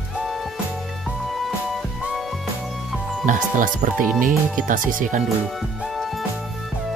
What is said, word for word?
Nah, setelah seperti ini kita sisihkan dulu.